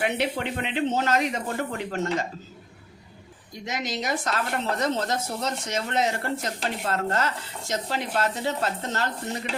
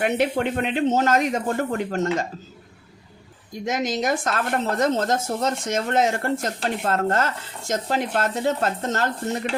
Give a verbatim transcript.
ரெண்டையும் பொடி பண்ணிவிட்டு மூணாவது இதை போட்டு பொடி பண்ணுங்க. இதை நீங்கள் சாப்பிடும் போது முதல் சுகர் எவ்வளோ இருக்குன்னு செக் பண்ணி பாருங்கள். செக் பண்ணி பார்த்துட்டு பத்து நாள் தின்னுக்கிட்டு